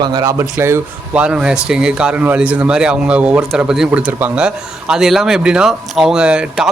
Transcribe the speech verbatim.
இருப்பாங்க. Robert Clive, Warren ஹேஸ்டிங்கு, காரன் Wallis, இந்த மாதிரி அவங்க ஒவ்வொருத்தரை பற்றியும் கொடுத்துருப்பாங்க. அது எல்லாமே எப்படின்னா அவங்க டாப்